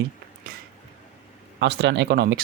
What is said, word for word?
Austrian Economics